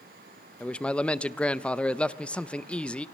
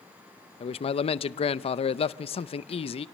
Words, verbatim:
I wish my lamented grandfather had left me something easy.